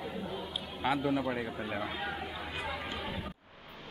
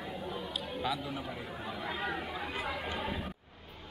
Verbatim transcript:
हाथ धोना पड़ेगा पहले।